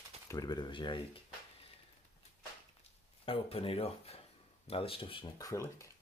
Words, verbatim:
give it a bit of a shake, open it up. Now this stuff's an acrylic,